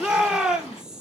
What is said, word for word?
Lose!